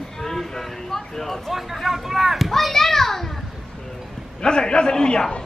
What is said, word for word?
Lasciali, lasciali lui!